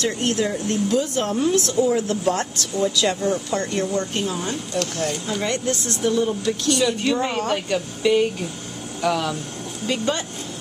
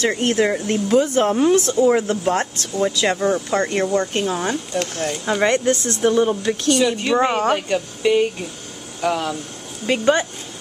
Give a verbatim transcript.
are either the bosoms or the butt, whichever part you're working on. Okay. All right. This is the little bikini bra. So if you bra. made like a big, um, big butt.